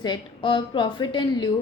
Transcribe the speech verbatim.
set or profit in lieu